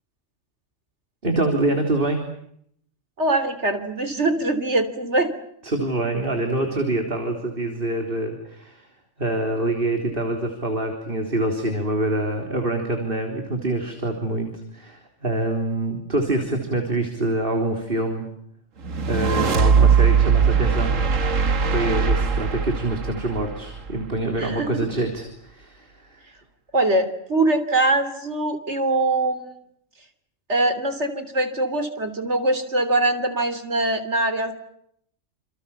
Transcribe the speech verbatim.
Então, Liliana, tudo bem? Olá, Ricardo, desde o outro dia, tudo bem? Tudo bem. Olha, no outro dia estavas a dizer, uh, liguei-te e estavas a falar que tinhas ido ao cinema ver a, a Branca de Neve e que não tinhas gostado muito. Um, tu assim recentemente viste algum filme uh, ou alguma série que te chamasse a atenção? Foi eu, se trata aqui dos meus tempos mortos e me ponho a ver alguma coisa de jeito. Olha, por acaso eu ah, não sei muito bem o teu gosto, pronto, o meu gosto agora anda mais na, na área